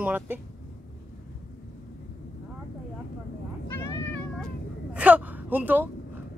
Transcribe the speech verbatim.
もらって。そう、本当？